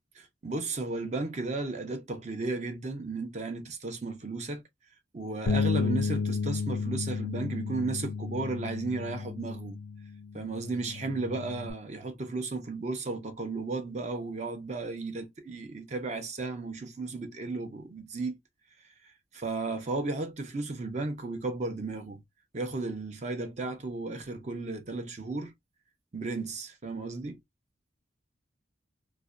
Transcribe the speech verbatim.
بص، هو البنك ده الأداة التقليدية جدا إن أنت يعني تستثمر فلوسك. وأغلب الناس اللي بتستثمر فلوسها في البنك بيكونوا الناس الكبار اللي عايزين يريحوا دماغهم. فاهم قصدي؟ مش حمل بقى يحط فلوسهم في البورصة وتقلبات بقى، ويقعد بقى يرت- يتابع السهم ويشوف فلوسه بتقل وبتزيد. ف- فهو بيحط فلوسه في البنك ويكبر دماغه، وياخد الفايدة بتاعته آخر كل ثلاث شهور. برنس، فاهم قصدي؟